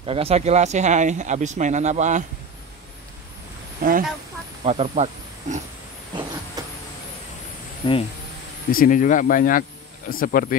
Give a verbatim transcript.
Kakak Sakila say hi. Abis mainan apa? Eh? Water park. Nih, di sini juga banyak seperti